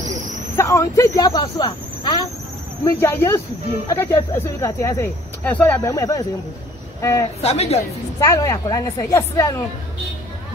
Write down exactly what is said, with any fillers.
Sa on take the about so ah me ja Yesu din. Aka che so you can say eh so ya be mo e fa so yimbo. Eh sa me ja sa lo ya kola ne say yes no